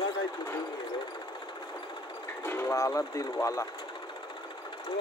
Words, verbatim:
लाला दिल वाला।